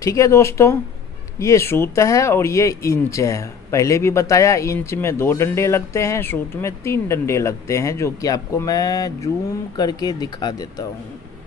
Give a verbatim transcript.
ठीक है दोस्तों, ये सूत है और ये इंच है। पहले भी बताया इंच में दो डंडे लगते हैं, सूत में तीन डंडे लगते हैं, जो कि आपको मैं जूम करके दिखा देता हूँ।